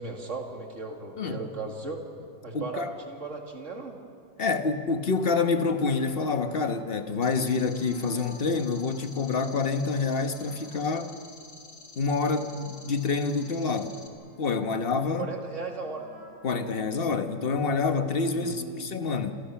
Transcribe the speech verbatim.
Mensal, como é que é o, que era o Hum, caso seu? Mas o ca... baratinho, baratinho, né? Não. É, o, o que o cara me propunha, ele falava, cara, é, tu vais vir aqui fazer um treino, eu vou te cobrar quarenta reais para ficar uma hora de treino do teu lado. Pô, eu malhava quarenta reais a hora. quarenta reais a hora. Então eu malhava três vezes por semana.